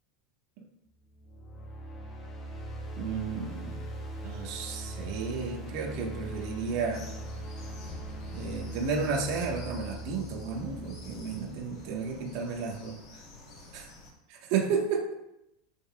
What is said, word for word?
Mm, no sé, creo que preferiría eh, tener una ceja y la otra me la pinto, bueno, porque imagínate tener que pintarme las dos.